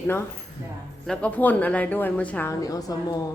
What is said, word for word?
เนาะแล้วก็พ่นอะไรด้วยเมื่อเช้านี้อสม